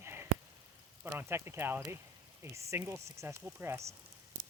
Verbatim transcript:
but on technicality, a single successful press